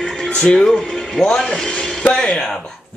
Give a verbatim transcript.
two, one, bam!